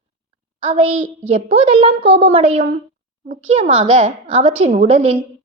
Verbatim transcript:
அவை எப்போதெல்லாம் கோபமடையும்? முக்கியமாக அவற்றின் உடலில்